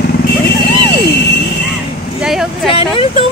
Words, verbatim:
যাই হোক চ্যানেল তো